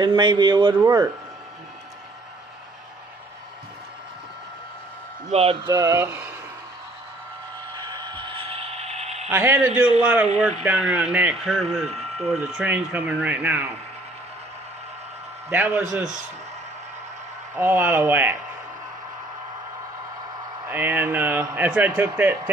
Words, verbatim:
then maybe it would work. But uh, I had to do a lot of work down on that curve where the train's coming right now. That was just all out of whack. And uh, after I took that